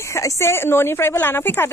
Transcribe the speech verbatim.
से न'निफ्रायबो लाना फैखादों